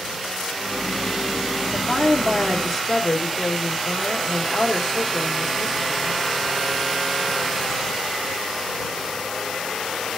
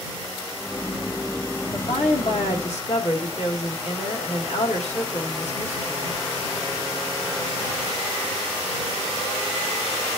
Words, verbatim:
By and by I discovered that there was an inner and an outer circle in this mystery.